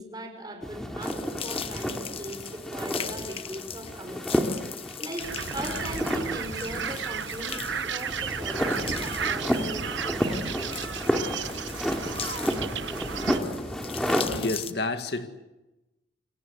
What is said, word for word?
but urban transport facilities require the degrees of commitment. Like, how can we ensure the complete social Yes, that's it.